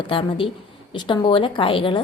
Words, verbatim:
എടുത്താൽ മതി. ഇഷ്ടംപോലെ കായ്കൾ